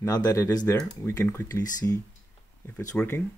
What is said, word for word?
Now that it is there, we can quickly see if it's working.